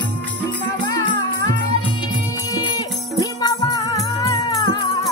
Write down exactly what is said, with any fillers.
(no speech)